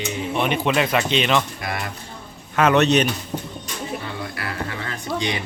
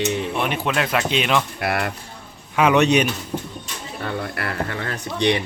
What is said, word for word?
อ๋อนี่คนแรกสาเกเนาะครับห้าร้อยเยนห้าร้อยอ่าห้าร้อยห้าสิบเยน